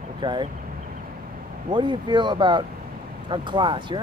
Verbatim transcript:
okay? What do you feel about a class? You're